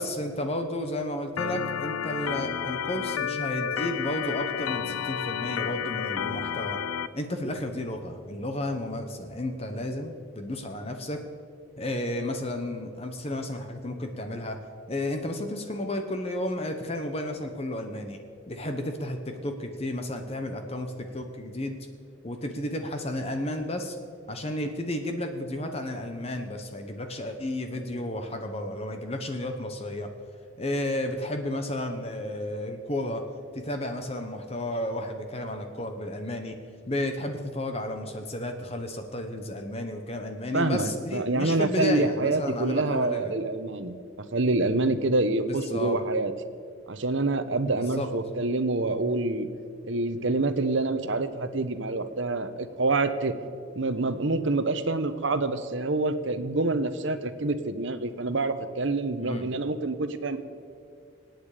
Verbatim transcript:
بس انت برضه زي ما قلت لك انت ال- الكورس مش هيديك برضه اكتر من ستين في المية برضه من المحتوى. انت في الاخر دي لغه، اللغه ممارسه، انت لازم بتدوس على نفسك. إيه مثلا امثله مثلا حاجات ممكن تعملها، إيه انت مثلا تمسك الموبايل كل يوم، إيه تخيل الموبايل مثلا كله الماني، بتحب تفتح التيك توك كتير، مثلا تعمل اكونت تيك توك جديد وتبتدي تبحث عن الالمان بس، عشان يبتدي يجيب لك فيديوهات عن الالمان بس، ما يجيبلكش اي فيديو حاجه بره، لو ما يجيبلكش فيديوهات مصريه. إيه بتحب مثلا إيه، الكوره، تتابع مثلا محتوى واحد بيتكلم عن الكوره بالالماني، بتحب تتفرج على مسلسلات تخلي السبتايتلز الماني والكلام الماني فاهمك. بس، آه، يعني مش في انا اخلي البدايه حياتي مثلا اعملها كلها حاجه قليله. الالماني، اخلي الالماني كده يخش جوه بالظبط. حياتي عشان انا ابدا امارسه بالظبط. واتكلمه واقول الكلمات اللي انا مش عارفها تيجي مع لوحدها، القواعد ت- ما- ما- ممكن ما بقاش فاهم القاعده، بس هو الك- الجمل نفسها اتركبت في دماغي، فانا بعرف اتكلم رغم ان انا ممكن ما كنتش فاهم